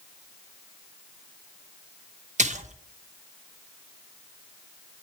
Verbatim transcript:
(no speech)